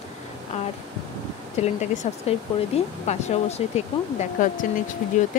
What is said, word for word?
আর চ্যানেলটাকে সাবস্ক্রাইব করে দিয়ে পাশে অবশ্যই থেকো। দেখা হচ্ছে নেক্সট ভিডিওতে।